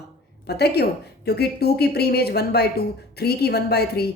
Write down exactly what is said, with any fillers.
पता है क्यों? क्योंकि टू की pre image one by two, three की वन बाई थ्री,